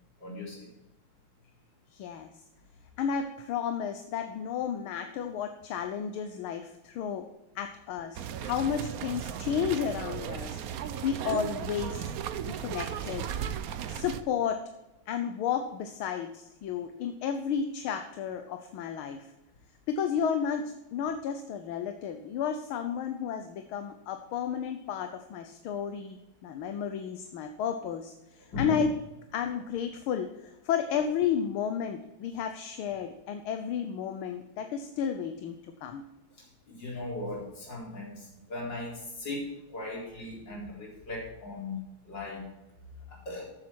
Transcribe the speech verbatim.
What do you say? Yes. And I promise that no matter what challenges life throw at us, how much things change around us, we always stay connected, support and walk beside you in every chapter of my life. Because you are not, not just a relative, you are someone who has become a permanent part of my story, my memories, my purpose. And I am grateful for every moment we have shared and every moment that is still waiting to come. You know what? Sometimes when I sit quietly and reflect on life,